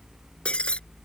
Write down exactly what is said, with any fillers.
(no speech)